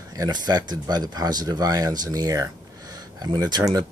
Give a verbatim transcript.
and affected by the positive ions in the air. I'm going to turn the